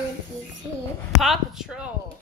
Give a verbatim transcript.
Paw Patrol.